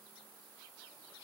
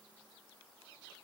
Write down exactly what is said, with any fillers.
(no speech)